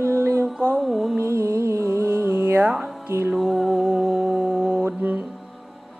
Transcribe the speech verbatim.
لقوم يعقلون